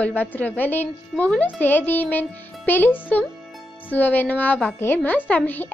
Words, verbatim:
වතුර වලින් මුහුණ සේදීමෙන් පිලිස්සුම් සුව වෙනවා වගේම සමහි